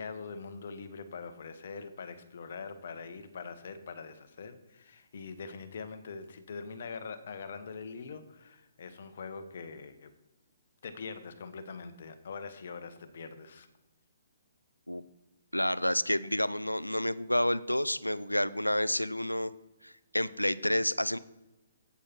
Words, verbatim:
de mundo libre para ofrecer, para explorar, para ir, para hacer, para deshacer. Y definitivamente si te termina agarra, agarrando el hilo, es un juego que, que te pierdes completamente, horas y horas te pierdes. La verdad es que, digamos, no, no me he jugado el dos, me jugué alguna vez el uno en Play tres hace